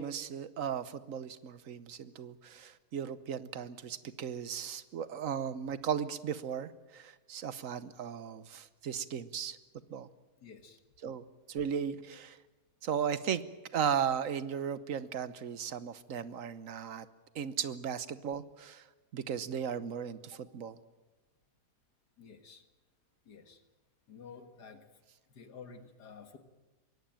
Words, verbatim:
famous uh, football is more famous into European countries because uh, my colleagues before is a fan of these games, football. Yes. So it's really so I think uh, in European countries some of them are not into basketball because they are more into football. Yes. Yes. You know, like the orig uh,